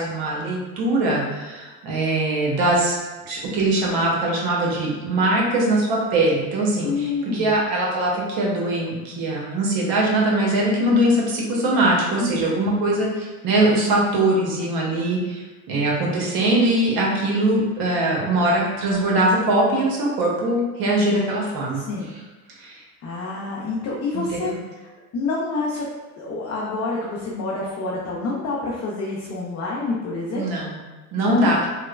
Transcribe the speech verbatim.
uma leitura, eh, das o que ele chamava que ela chamava de marcas na sua pele. Então, assim, porque a ela falava que a doen que a ansiedade nada mais é do que uma doença psicossomática, ou seja, alguma coisa, né, os fatores iam ali, eh, acontecendo e aquilo, eh, uma hora transbordava o copo e o seu corpo reagia daquela forma. Sim. Ah, então e você Entendeu? não acha o agora que você mora fora, tal, não dá pra fazer isso online, por exemplo? Não, não dá.